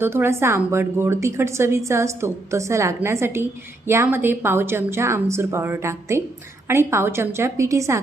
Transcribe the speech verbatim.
तो थोडासा आंबट गोड तिखट चवीचा असतो, तसं लागण्यासाठी यामध्ये पाव चमचा आमचूर पावडर टाकते आणि पाव चमचा पिठी साखर